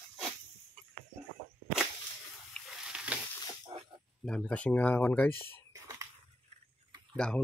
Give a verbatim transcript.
Dami kasing uh, guys, dahon.